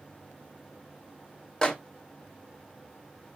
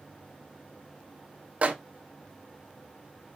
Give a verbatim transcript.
(no speech)